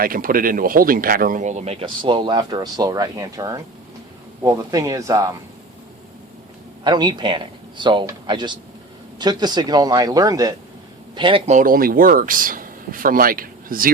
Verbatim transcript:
I can put it into a holding pattern where it'll make a slow left or a slow right-hand turn. Well, the thing is, um, I don't need panic. So I just took the signal and I learned that panic mode only works from like zero